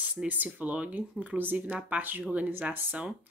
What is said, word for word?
nesse vlog, inclusive na parte de organização.